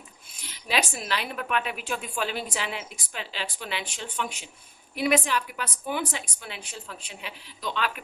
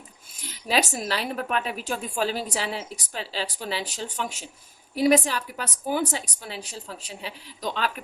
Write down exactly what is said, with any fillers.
Next nine number part है, which of the following is an exponential function. इनमें से आपके पास कौन सा एक्सपोनेंशियल फंक्शन है? तो आपके